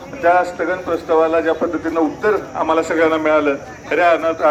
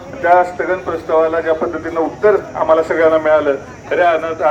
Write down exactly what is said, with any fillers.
त्या स्थगन प्रस्तावाला ज्या पद्धतीनं उत्तर आम्हाला सगळ्यांना मिळालं खऱ्या